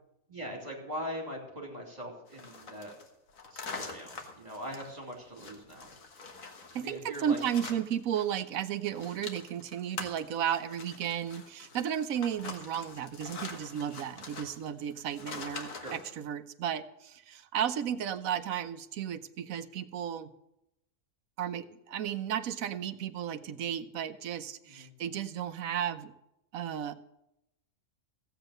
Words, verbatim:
Yeah, it's like, why am I putting myself in that scenario? You know, I have so much to lose now. I I mean, think if that you're like sometimes when people, like, as they get older, they continue to, like, go out every weekend. Not that I'm saying anything's wrong with that because some people just love that. They just love the excitement and they're Sure. extroverts. But I also think that a lot of times too, it's because people are make I mean, not just trying to meet people like to date, but just Mhm. they just don't have uh